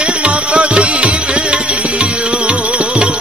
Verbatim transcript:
(no speech)